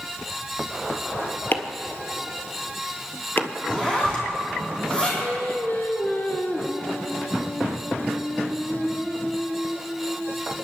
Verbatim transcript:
(no speech)